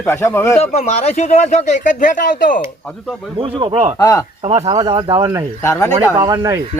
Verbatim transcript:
પાછા હવે તો મારે શું જોવા છો કે એક જ ભેટ આવતો હજુ તો હું શું કહું હા તમારે સારવાર જવા જવાનું નહીં સારવાર પાવાનું નહીં